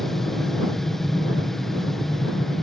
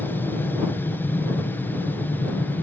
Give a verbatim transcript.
(no speech)